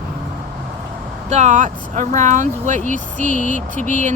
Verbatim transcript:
dots around what you see to be in